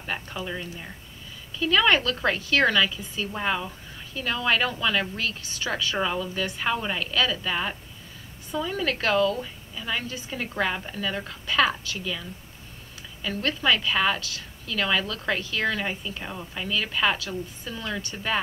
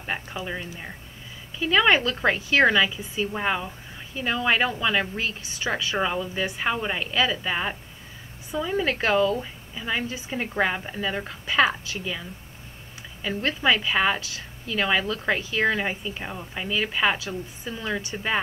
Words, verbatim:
that color in there. Okay, now I look right here and I can see, wow, you know, I don't want to restructure all of this. How would I edit that? So I'm going to go and I'm just going to grab another patch again. And with my patch, you know, I look right here and I think, oh, if I made a patch similar to that,